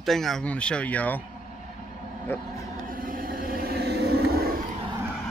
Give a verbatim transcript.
thing I want to show y'all.